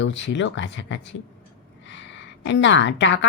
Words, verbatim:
ছিল কাছাকাছি। না, টাকা